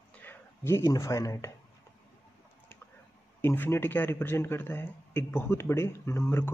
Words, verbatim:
ये इनफाइनाइट है। इन्फिनिटी क्या रिप्रेजेंट करता है? एक बहुत बड़े नंबर को